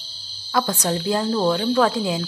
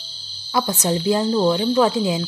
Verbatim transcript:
a pasal bial nu rem ro ti nen